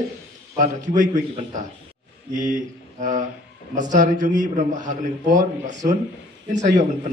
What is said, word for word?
pada kiwai kui kibantar i master jungi bram hagling por basun in sayo